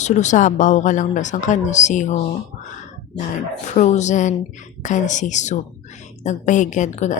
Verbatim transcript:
sulusabaw ka lang da sang kansi ho na frozen kansi soup. Nagpahigad ko da